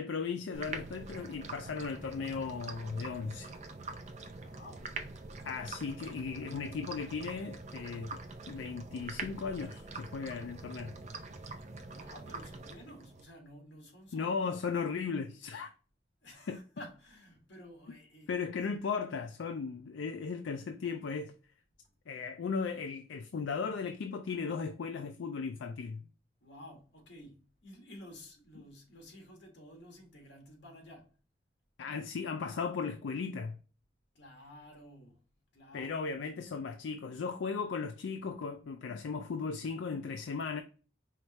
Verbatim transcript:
provincia, no estoy, pero y pasaron al torneo de once. Así que y es un equipo que tiene eh, veinticinco años que juega en el torneo. O sea, no, no son... No, son horribles. pero, eh, pero es que no importa, son es, es el tercer tiempo. Es eh, uno de, el, el fundador del equipo tiene dos escuelas de fútbol infantil. Wow, ok. ¿Y, y los, los, los hijos de todos los integrantes van allá? Han, sí, han pasado por la escuelita. Claro, claro. Pero obviamente son más chicos. Yo juego con los chicos, con, pero hacemos fútbol cinco en tres semanas.